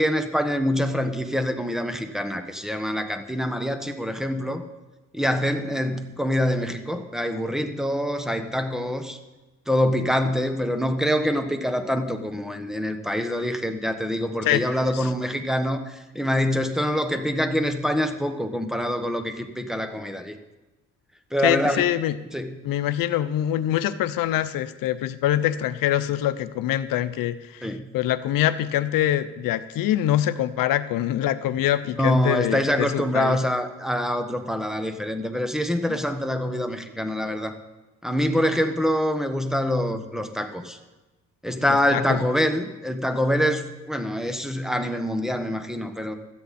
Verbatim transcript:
En España hay muchas franquicias de comida mexicana que se llaman La Cantina Mariachi, por ejemplo, y hacen eh, comida de México. Hay burritos, hay tacos, todo picante, pero no creo que no picará tanto como en, en el país de origen, ya te digo, porque sí. Yo he hablado con un mexicano y me ha dicho, esto lo que pica aquí en España es poco comparado con lo que pica la comida allí. Pero sí, verdad, sí, me, sí, me imagino, muchas personas, este, principalmente extranjeros, es lo que comentan, que sí. Pues la comida picante de aquí no se compara con la comida picante. No, de, estáis de acostumbrados a, a otro paladar diferente, pero sí es interesante la comida mexicana, la verdad. A mí, por ejemplo, me gustan los, los tacos. Está el Taco Bell, el Taco Bell es, bueno, es a nivel mundial, me imagino, pero